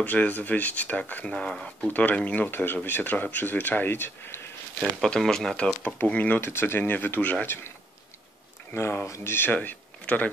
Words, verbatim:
Dobrze jest wyjść tak na półtorej minuty, żeby się trochę przyzwyczaić. Potem można to po pół minuty codziennie wydłużać. No, dzisiaj, wczoraj